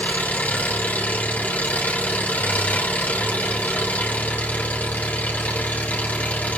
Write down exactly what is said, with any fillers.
(no speech)